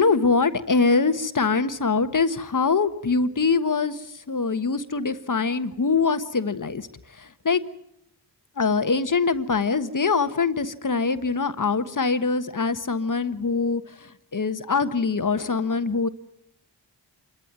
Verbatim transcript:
know what else stands out is how beauty was uh, used to define who was civilized. Like uh, ancient empires, they often describe, you know, outsiders as someone who is ugly or someone who